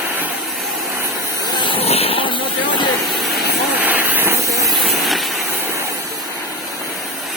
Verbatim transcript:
No, no te oye.